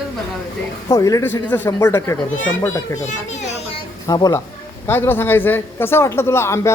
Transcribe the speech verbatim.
हो, इलेक्ट्रिसिटीचं शंभर टक्के करतो, शंभर टक्के करतो. हां बोला, काय तुला सांगायचं आहे? कसं वाटलं तुला आंब्या